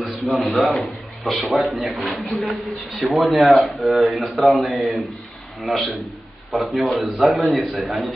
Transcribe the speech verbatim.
Семен, да, пошивать некуда. Сегодня э, иностранные наши партнеры за границей, они